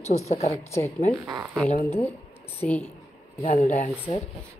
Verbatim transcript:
Choose the correct statement. இதில் வந்து C இதான் அதோட ஆன்சர்.